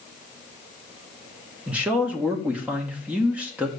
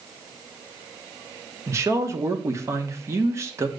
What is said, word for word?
In Shaw's work we find few stu-